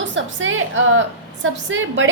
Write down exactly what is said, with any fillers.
तो सबसे सबसे बड़े